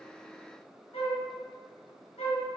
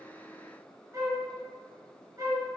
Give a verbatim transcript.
(no speech)